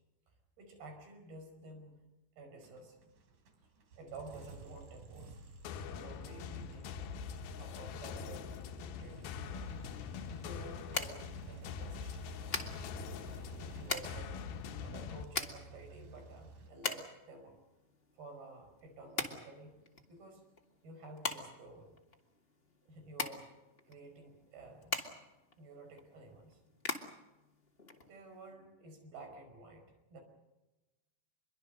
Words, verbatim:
which actually does them a disservice. A dog doesn't want a horse. So we think about that. Approach a friendly but a healthy demo for uh, it on the company because you have to discover you are creating uh, neurotic animals. Their world is black and white. The